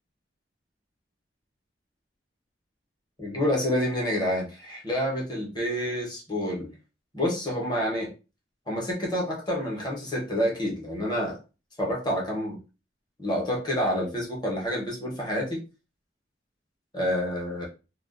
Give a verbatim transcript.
بتجيبوا الأسئلة دي منين يا جدعان؟ لعبة البيسبول. بص هما يعني هما سكة أكتر من خمسة ستة، ده أكيد، لأن أنا اتفرجت على كام لقطات كده على الفيسبوك ولا حاجة البيسبول في حياتي. آه